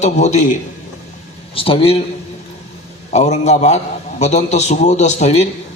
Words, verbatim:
Bodhi स्थवीर Aurangabad बदंत Subodh स्थवीर